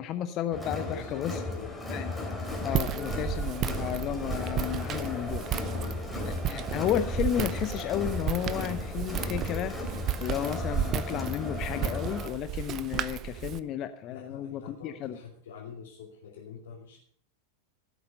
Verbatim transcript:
محمد صبري بتاع الضحكة بس. اه لوكيشن اللي هو محمد ممدوح. هو الفيلم ما تحسش قوي ان هو فيه فكرة اللي هو مثلا بتطلع منه بحاجة قوي، ولكن كفيلم لا هو كوميدي حلو.